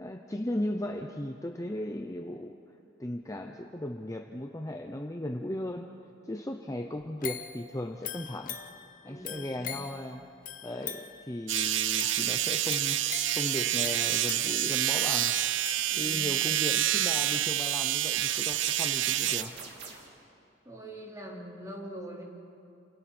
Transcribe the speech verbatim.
À, chính ra như vậy thì tôi thấy vụ tình cảm giữa các đồng nghiệp, mối quan hệ nó mới gần gũi hơn, chứ suốt ngày công việc thì thường nó sẽ căng thẳng, anh sẽ ghè nhau à, đấy, thì thì nó sẽ không không được à, gần gũi gắn bó bằng. Thì nhiều công việc chứ bà bình thường bà làm như vậy thì sẽ gặp khó khăn gì trong công việc? Tôi làm lâu rồi.